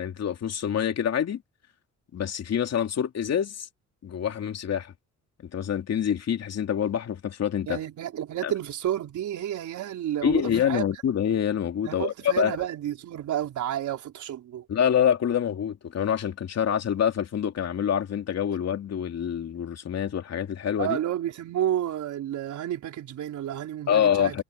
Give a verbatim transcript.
يعني تبقى في نص الميه كده عادي، بس في مثلا سور ازاز جواه حمام سباحه، انت مثلا تنزل فيه تحس ان انت جوه البحر، وفي نفس الوقت انت يعني الحاجات الحاجات اللي في الصور دي هي هي اللي هي موجودة في هي اللي الحياة. موجوده، هي هي اللي موجوده. انا قلت وقتها فاهمها بقى، بقى دي صور بقى ودعاية وفوتوشوب. لا لا لا، كل ده موجود. وكمان عشان كان شهر عسل بقى، فالفندق كان عامل له، عارف انت، جو الورد وال- والرسومات والحاجات الحلوه اه دي. اللي هو بيسموه الهاني باكج باين ولا هاني مون باكج اه حاجة.